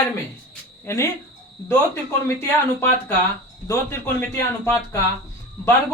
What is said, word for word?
में यानी दो त्रिकोणमितीय अनुपात का दो त्रिकोणमितीय अनुपात का वर्ग